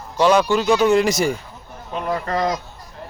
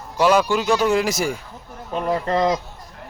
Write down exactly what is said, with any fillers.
কলা কুড়ি কত করে নিছে? কলা